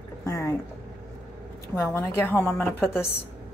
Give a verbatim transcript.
All right. Well, when I get home, I'm going to put this